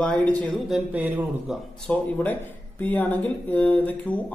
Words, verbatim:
Divide ചെയ്തു, then പേരുകൾ കൊടുക്കുക. സോ ഇവിടെ പി ആണെങ്കിൽ ഇത് ക്യൂ